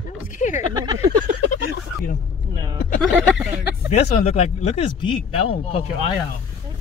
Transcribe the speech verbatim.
I'm scared. You know, no. This one look like, look at his beak. That one will poke oh. your eye out.